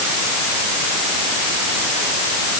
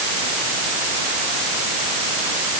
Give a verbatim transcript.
(no speech)